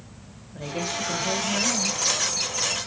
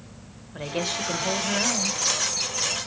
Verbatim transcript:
But I guess you can hold her own.